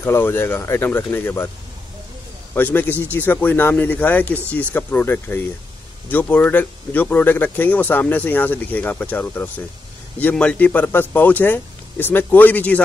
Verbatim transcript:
खड़ा हो जाएगा आइटम रखने के बाद। और इसमें किसी चीज़ का कोई नाम नहीं लिखा है, किस चीज़ का प्रोडक्ट है ये। जो प्रोडक्ट जो प्रोडक्ट रखेंगे वो सामने से यहाँ से दिखेगा आपका चारों तरफ से। ये मल्टीपर्पज़ पाउच है, इसमें कोई भी चीज़